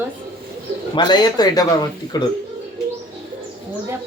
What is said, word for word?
मला येतोय डबा मग तिकडून.